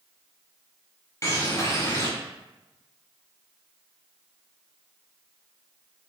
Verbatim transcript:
(no speech)